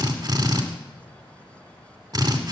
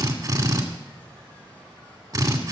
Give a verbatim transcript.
(no speech)